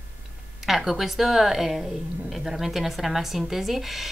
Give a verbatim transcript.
Ecco, questo è, è veramente in estrema sintesi